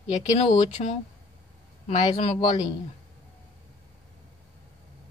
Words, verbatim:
E aqui no último, mais uma bolinha.